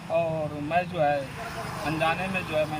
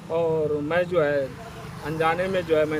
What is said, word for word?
और मैं जो है अनजाने में जो है मैं